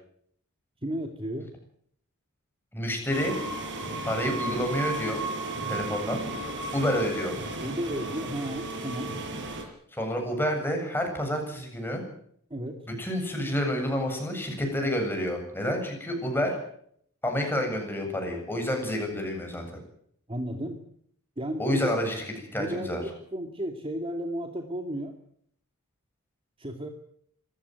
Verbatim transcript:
Kime yatıyor? Müşteri parayı uygulamaya ödüyor telefondan. Uber ödüyor. Sonra Uber de her pazartesi günü evet. bütün sürücülerin uygulamasını şirketlere gönderiyor. Neden? Çünkü Uber Amerika'dan gönderiyor parayı. O yüzden bize gönderilmiyor zaten. Anladım. Yani o yüzden araç şirketi ihtiyacımız var. Ki şeylerle muhatap olmuyor. Şoför